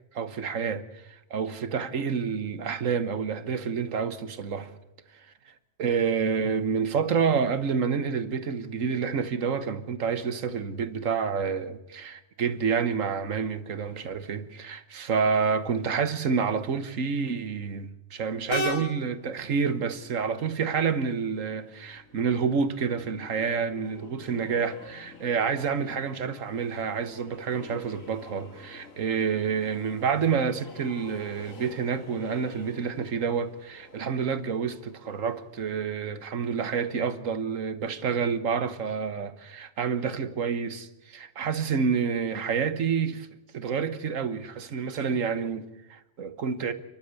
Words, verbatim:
أو في الحياة، أو في تحقيق الأحلام أو الأهداف اللي أنت عاوز توصل لها. آه، من فترة قبل ما ننقل البيت الجديد اللي احنا فيه دوت، لما كنت عايش لسه في البيت بتاع آه، جدي يعني مع عمامي وكده ومش عارف ايه، فكنت حاسس ان على طول في، مش مش عايز اقول تأخير، بس على طول في حالة من ال من الهبوط كده في الحياة، من الهبوط في النجاح. آه، عايز اعمل حاجة مش عارف اعملها، عايز اظبط حاجة مش عارف اظبطها. آه، من بعد ما سبت ال- البيت هناك ونقلنا في البيت اللي احنا فيه دوت، الحمد لله اتجوزت اتخرجت، آه، الحمد لله حياتي افضل، آه، بشتغل بعرف آه، اعمل دخل كويس. حاسس ان حياتي اتغيرت كتير قوي. حاسس ان مثلا يعني كنت